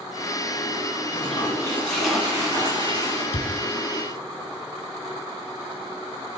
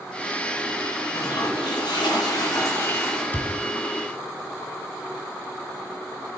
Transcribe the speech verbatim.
(no speech)